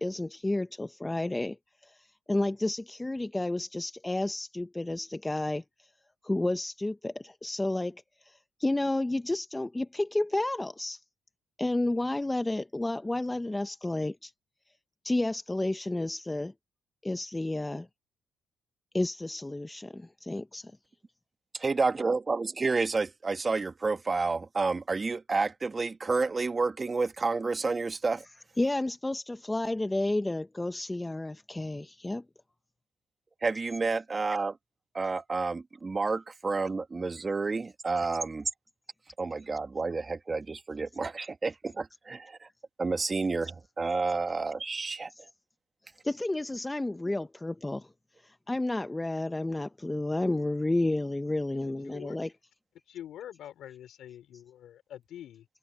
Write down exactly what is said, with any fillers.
isn't here till Friday. And like the security guy was just as stupid as the guy who was stupid. So like, you know, you just don't, you pick your battles. And why let it, why let it escalate? De-escalation is the, is the, uh, is the solution. Thanks. Hey, Doctor Hope, I was curious. I, I saw your profile. Um, are you actively currently working with Congress on your stuff? Yeah, I'm supposed to fly today to go see R F K. Yep. Have you met uh, uh, um, Mark from Missouri? Um, oh, my God. Why the heck did I just forget Mark's name? I'm a senior. Uh, shit. The thing is, is I'm real purple. I'm not red. I'm not blue. I'm really, really in the middle. Like, but you were about ready to say you were a D.